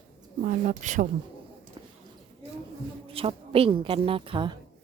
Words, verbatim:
มารับชมช้อปปิ้งกันนะคะ